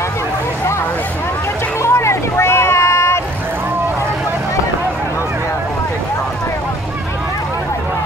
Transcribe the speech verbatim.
Get your corners, Brad!